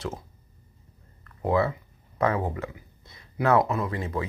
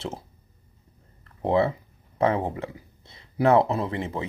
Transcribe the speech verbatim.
two. Or, pas un problème. Now, on va venir pour